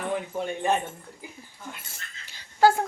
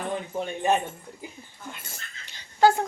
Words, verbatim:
Tao